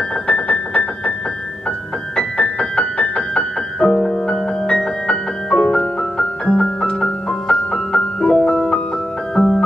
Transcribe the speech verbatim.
(no speech)